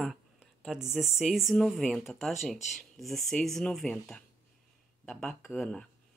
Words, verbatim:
Tá dezesseis e noventa, tá, gente? dezesseis e noventa. Tá bacana.